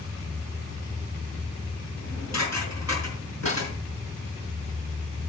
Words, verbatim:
(no speech)